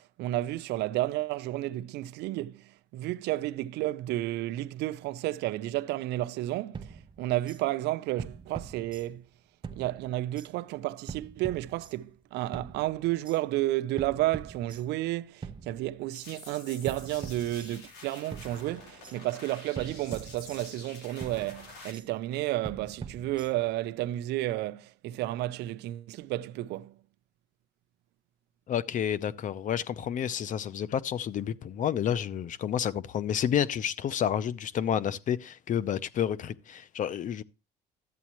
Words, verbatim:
On a vu sur la dernière journée de Kings League, vu qu'il y avait des clubs de Ligue deux française qui avaient déjà terminé leur saison, on a vu par exemple, je crois que c'est, il y, a- il y en a eu deux, trois qui ont participé, mais je crois que c'était un, un- un ou deux joueurs de, de Laval qui ont joué. Il y avait aussi un des gardiens de, de Clermont qui ont joué, mais parce que leur club a dit, bon, bah, de toute façon, la saison pour nous, elle, elle est terminée. Euh, bah, si tu veux euh, aller t'amuser euh, et faire un match de Kings League, bah, tu peux quoi. Ok, d'accord. Ouais, je comprends mieux. C'est ça. Ça faisait pas de sens au début pour moi, mais là, je, je commence à comprendre. Mais c'est bien. Tu, je trouve que ça rajoute justement un aspect que bah tu peux recruter. Genre,